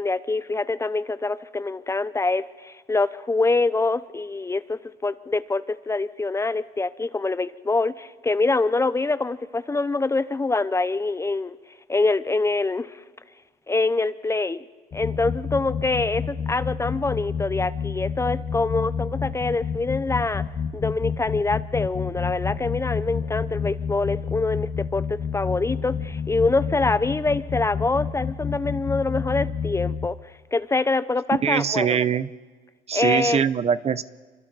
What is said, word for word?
de aquí. Fíjate también que otra cosa que me encanta es los juegos y estos deportes tradicionales de aquí, como el béisbol, que mira, uno lo vive como si fuese uno mismo que estuviese jugando ahí en, en, el, en, el, en el play. Entonces como que eso es algo tan bonito de aquí, eso es como, son cosas que definen la dominicanidad de uno. La verdad que mira, a mí me encanta el béisbol, es uno de mis deportes favoritos y uno se la vive y se la goza. Esos son también uno de los mejores tiempos, que tú sabes que después pasa, sí, sí, bueno, sí, eh, sí, es verdad que es.